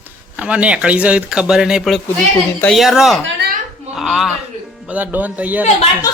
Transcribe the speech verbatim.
આમાં નીકળી જાય ખબર નહીં પડે. કૂદી કૂદી તૈયાર રહો. હા બધા ડોન તૈયાર છે.